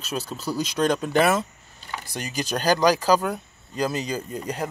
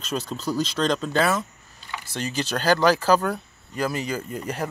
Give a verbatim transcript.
Make sure it's completely straight up and down. So you get your headlight cover, you know what I mean, your, your, your headlight